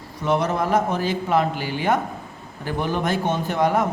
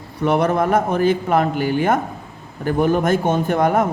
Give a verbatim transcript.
Flower वाला और एक प्लांट ले लिया। अरे बोलो भाई कौन से वाला?